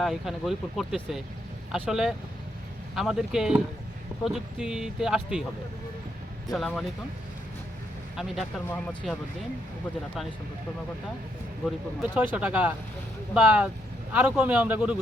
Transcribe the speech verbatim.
এখানে গরিপুর করতেছে, আসলে আমাদেরকে এই প্রযুক্তিতে আসতেই হবে। আসসালামু আলাইকুম, আমি ডাক্তার মোহাম্মদ শিহাবুদ্দিন, উপজেলা প্রাণী সম্পদ কর্মকর্তা, গরিপুর। ছয়শো টাকা বা আরও কমে আমরা গরু